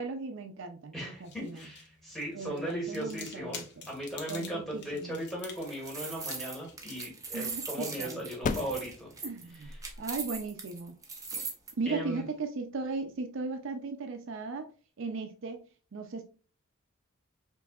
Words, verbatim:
Y me encantan. Sí, son deliciosísimos. A mí también me encantó. De hecho, ahorita me comí uno en la mañana y es como mi desayuno favorito. Ay, buenísimo. Mira, um, fíjate que sí estoy, sí estoy bastante interesada en este. No sé